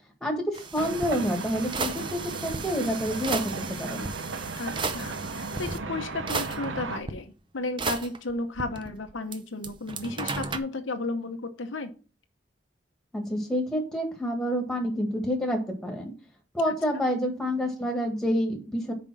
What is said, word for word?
আর যদি সন্দেহ হয় তাহলে চোখে চোখে থাকলে এই ব্যাপারে জিজ্ঞাসা করতে পারেন। আচ্ছা। তো এই যে পরিষ্কার পরিচ্ছন্নতার বাইরে মানে গাভীর জন্য খাবার বা পানির জন্য কোনো বিশেষ সাবধানতা কি অবলম্বন করতে হয়? আচ্ছা, সেই ক্ষেত্রে খাবার ও পানি কিন্তু ঢেকে রাখতে পারেন। পচা আচ্ছা। বা এই যে ফাঙ্গাস লাগার যেই বিষয়